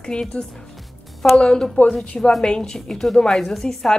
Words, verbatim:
inscritos falando positivamente e tudo mais. Vocês sabem